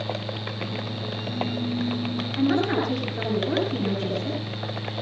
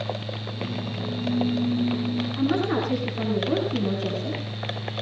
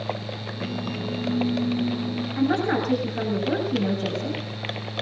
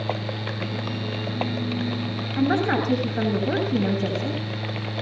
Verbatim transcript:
And what's the artificial liver? You know, Jason?